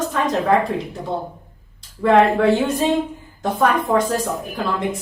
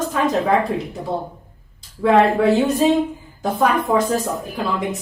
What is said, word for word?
Those times are very predictable. We are, we're using the five forces of economics